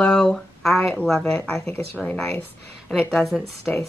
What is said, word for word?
I love it. I think it's really nice and it doesn't stay